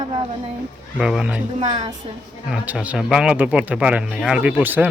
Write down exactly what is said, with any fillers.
বাবা নাই বাবা নাই শুধু মা আছে। আচ্ছা আচ্ছা বাংলা তো পড়তে পারেন নাই, আরবি পড়ছেন?